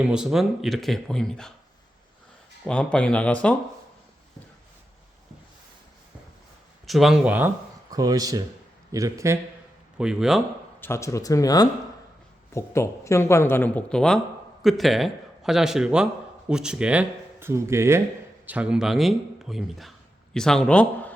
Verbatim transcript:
모습은 이렇게 보입니다. 안방에 나가서 주방과 거실 이렇게 보이고요. 좌측으로 들면 복도, 현관 가는 복도와 끝에 화장실과 우측에 두 개의 작은 방이 보입니다. 이상으로